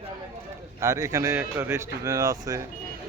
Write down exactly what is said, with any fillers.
আর এখানে একটা রেস্টুরেন্ট আছে,